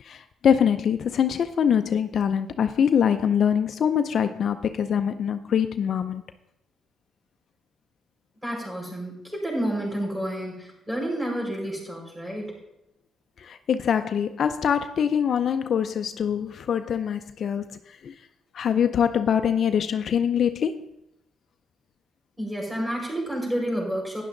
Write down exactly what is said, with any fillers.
Definitely, it's essential for nurturing talent. I feel like I'm learning so much right now because I'm in a great environment. That's awesome. Keep that momentum going. Learning never really stops, right? Exactly. I've started taking online courses to further my skills. Have you thought about any additional training lately? Yes, I'm actually considering a workshop